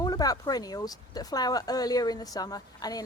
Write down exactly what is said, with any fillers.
All about perennials that flower earlier in the summer and in